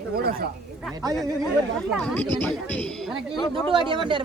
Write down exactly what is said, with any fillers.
ದುಡ್ಡು